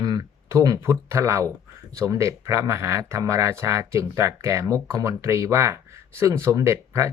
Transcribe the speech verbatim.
ทุ่งพุทธเลาสมเด็จพระมหาธรรมราชาจึงตรัสแก่มุขมนตรีว่าซึ่งสมเด็จพระ